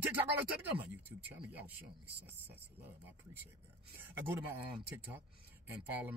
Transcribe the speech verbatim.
TikTok, all that stuff. On my YouTube channel, y'all showing me such, such love. I appreciate that. I go to my um TikTok and follow me.